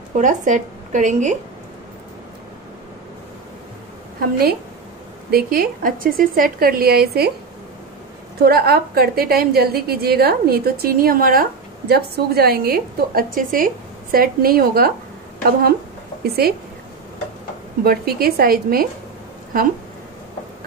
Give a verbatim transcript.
थोड़ा सेट करेंगे। हमने देखिए अच्छे से सेट कर लिया इसे। थोड़ा आप करते टाइम जल्दी कीजिएगा, नहीं तो चीनी हमारा जब सूख जाएंगे तो अच्छे से सेट नहीं होगा। अब हम इसे बर्फी के साइज में हम